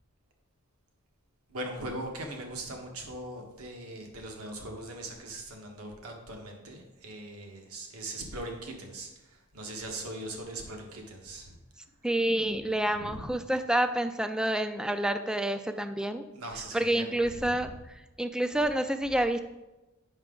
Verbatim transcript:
Bueno, un juego que a mí me gusta mucho de, de los nuevos juegos de mesa que se están dando actualmente eh, es, es Exploring Kittens. No sé si has oído sobre Exploring Kittens. Sí, le amo. Justo estaba pensando en hablarte de ese también, No, eso es porque genial. incluso, incluso, no sé si ya viste.